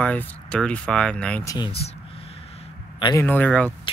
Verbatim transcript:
thirty-five, nineteens. I didn't know they were out